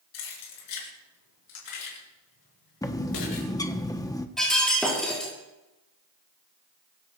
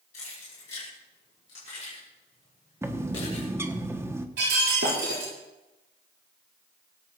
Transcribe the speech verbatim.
(no speech)